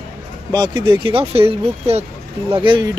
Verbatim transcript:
बाकी देखिएगा फेसबुक पे लगे वीडियो